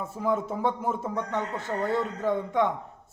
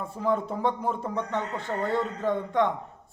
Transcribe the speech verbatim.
ಸುಮಾರು ತೊಂಬತ್ಮೂರು ತೊಂಬತ್ನಾಲ್ಕು ವರ್ಷ ವಯೋವೃದ್ಧರಾದಂಥ